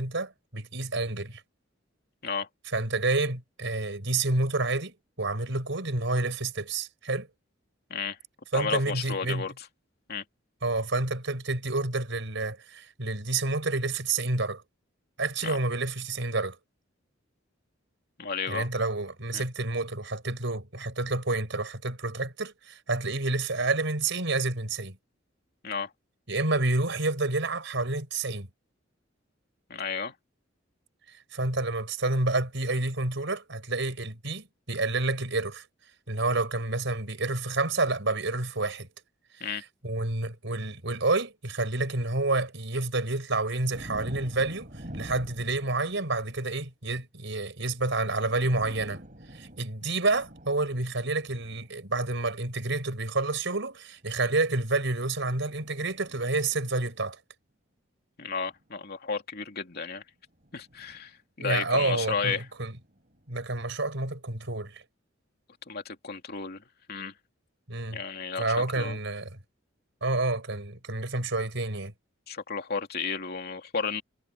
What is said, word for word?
انت بتقيس انجل. اه. فانت جايب دي سي موتور عادي وعامل له كود ان هو يلف ستيبس حلو. امم كنت فانت بعملها في مدي مشروع دي مدي برضه. امم اه فانت بت- بتدي اوردر لل للدي سي موتور يلف تسعين درجه. اكشلي هو اه. ما بيلفش تسعين درجه. امال ايه يعني بقى؟ انت لو مم. مسكت الموتور وحطيت له وحطيت له بوينتر وحطيت بروتراكتور هتلاقيه بيلف اقل من تسعين يا ازيد من تسعين. اه. يا اما بيروح يفضل يلعب حوالين ال تسعين. ايوه. فانت لما بتستخدم بقى البي اي دي كنترولر هتلاقي البي بيقلل لك الايرور. ان هو لو كان مثلا بيقرر في خمسة لا بقى بيقرر في واحد. امم وال وال والاي يخلي لك ان هو يفضل يطلع وينزل حوالين الفاليو لحد ديلي معين بعد كده ايه ي- ي- يثبت على على فاليو معينة. الدي بقى هو اللي بيخلي لك ال... بعد ما الانتجريتور بيخلص شغله يخلي لك الفاليو اللي وصل عندها الانتجريتور تبقى هي السيت فاليو بتاعتك. اه. لا، ده حوار كبير جدا يعني. ده يعني يكون اه هو مشروع كن... ايه؟ كن... ده كان مشروع اوتوماتيك كنترول. اوتوماتيك كنترول. امم امم يعني لو فهو شكله كان اه اه كان كان رخم شويتين يعني. شكله حوار تقيل وحوار